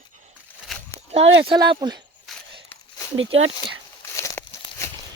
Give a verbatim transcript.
जाऊया चला आपण भीती वाटते.